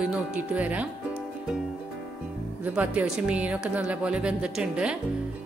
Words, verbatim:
നോക്കിയിട്ട് വരാം. ഇതിപ്പോൾ അത്യാവശ്യം മീനൊക്കെ നല്ലപോലെ വെന്തിട്ടുണ്ട്.